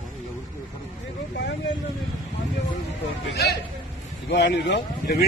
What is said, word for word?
ఇగో ఆయన ఇగో